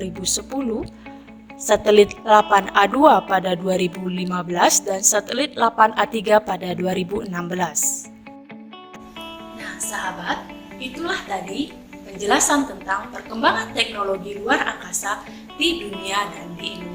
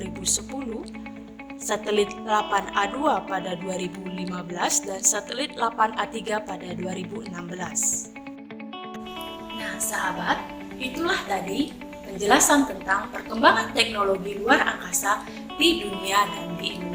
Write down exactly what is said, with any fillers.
dua ribu sepuluh, satelit delapan A dua pada dua ribu lima belas, dan satelit delapan A tiga pada dua ribu enam belas. Nah sahabat, itulah tadi penjelasan tentang perkembangan teknologi luar angkasa di dunia dan di Indonesia.